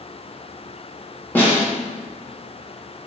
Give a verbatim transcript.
(no speech)